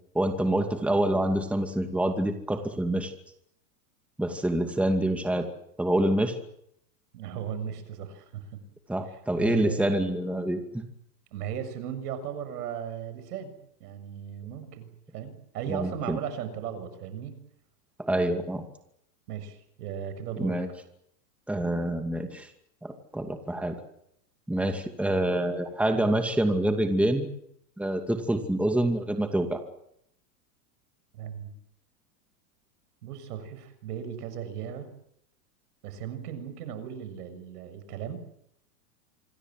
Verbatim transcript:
هو انت ما قلت في الاول لو عنده اسنان بس مش بيعض، دي فكرت في المشط، بس اللسان دي مش عارف. طب اقول المشط. هو المشط صح. صح. طب ايه اللسان اللي ما بي ما هي السنون دي يعتبر آه، لسان يعني، ممكن فاهم، هي اصلا معموله ممكن. عشان تلخبط فاهمني. ايوه اه. ماشي يا كده دورك. ماشي. آه ماشي. افكر في حاجه. ماشي. آه حاجه ماشيه من غير رجلين، آه تدخل في الاذن من غير ما توجع. آه، بص هو في في بالي كذا اجابه، بس هي ممكن ممكن اقول ال ال الكلام.